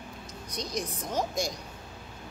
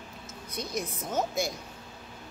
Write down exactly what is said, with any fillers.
She is salty.